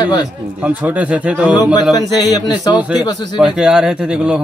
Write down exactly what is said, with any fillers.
बस हम छोटे से थे तो हम लोग बचपन से ही अपने शौक थी बस उसी पढ़ के आ रहे थे। लोग